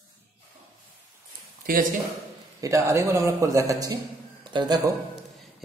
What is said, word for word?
ঠিক আছে, এটা আরেকবার আমরা করে দেখাচ্ছি। তাহলে দেখো